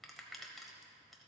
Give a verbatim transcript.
(no speech)